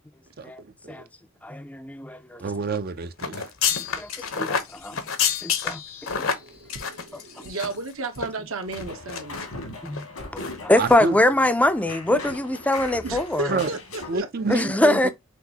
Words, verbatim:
Samson. I am your new editor. Or whatever they do. Yo, what if y'all found out y'all man was selling it? It's I like, do. Where my money? What do you be selling it for?